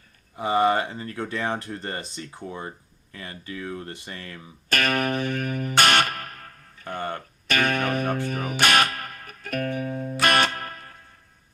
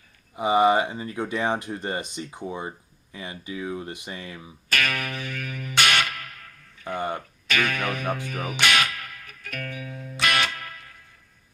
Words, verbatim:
Uh, and then you go down to the C chord and do the same uh, root note and upstroke.